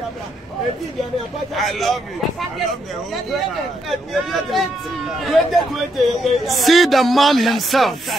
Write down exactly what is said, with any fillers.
I love it. I love the whole. See the man himself.